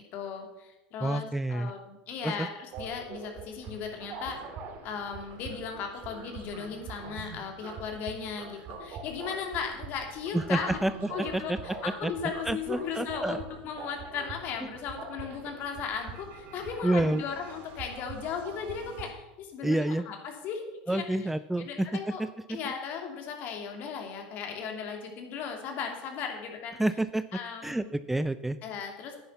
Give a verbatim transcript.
Gitu. Terus, Oke. mmm Terus iya, terus? terus dia di satu sisi juga ternyata, mmm, dia bilang ke aku kalau dia dijodohin sama, eee, pihak keluarganya gitu. Ya gimana nggak nggak ciut kan aku gitu. Aku di satu sisi berusaha untuk menguatkan, apa ya, berusaha untuk menumbuhkan perasaanku, tapi malah Iya. didorong untuk kayak jauh-jauh gitu. Jadi aku kayak, "Ini Iya sebenarnya iya. apa sih?" Kayak, Oke, aku. ya udah tapi aku iya, tapi aku berusaha kayak, "Ya udahlah ya," kayak, "ya udah lanjutin dulu, sabar sabar," gitu kan. Mmm, Oke oke. eee, terus